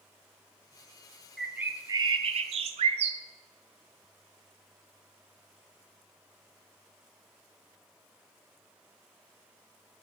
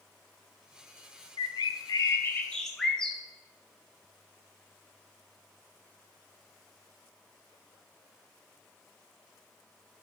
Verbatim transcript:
(no speech)